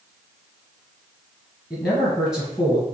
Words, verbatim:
It never hurts a fool